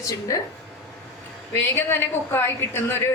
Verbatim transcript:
വെച്ചിട്ടുണ്ട്. വേഗം തന്നെ കുക്കായി കിട്ടുന്ന ഒരു